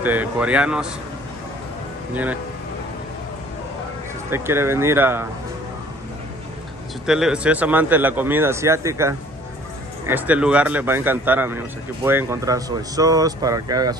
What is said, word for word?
de coreanos. Miren, si usted quiere venir a, si usted si es amante de la comida asiática, este lugar les va a encantar, amigos. Aquí puede encontrar soy sauce para que haga